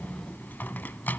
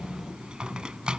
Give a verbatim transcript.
(no speech)